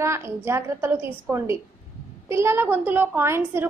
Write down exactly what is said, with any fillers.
ఈ జాగ్రత్తలు తీసుకోండి. పిల్లల గొంతులో కాయిన్స్